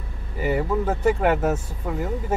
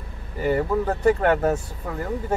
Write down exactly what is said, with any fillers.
Bunu da tekrardan sıfırlayalım. Bir de